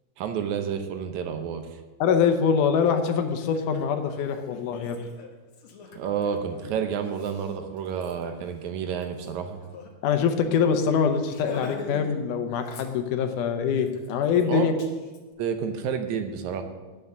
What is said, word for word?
الحمد لله زي الفل، انت ايه الاخبار؟ انا زي الفل والله. الواحد شافك بالصدفه النهارده، فرح والله يا ابني. اه كنت خارج يا عم والله، النهارده خروجه كانت جميله يعني بصراحه. انا شفتك كده بس انا ما رضيتش اتقل عليك، فاهم؟ لو معاك حد وكده فايه عمل ايه اه الدنيا؟ كنت كنت خارج ديت بصراحه.